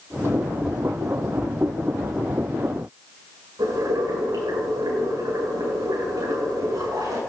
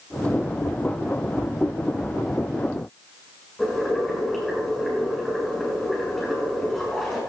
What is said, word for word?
(no speech)